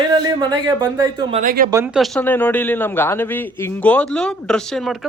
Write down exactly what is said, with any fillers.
Finally ಮನೆಗೆ ಬಂದಾಯ್ತು. ಮನೆಗೆ ಬಂದ ತಕ್ಷಣ ನೋಡಿ ಇಲ್ಲಿ ನಮ್ಗೆ ಆನವಿ ಹಿಂಗೋದ್ಲು ಡ್ರೆಸ್ ಚೇಂಜ್ ಮಾಡ್ಕೊಂಡು